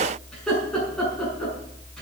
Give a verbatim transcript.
(no speech)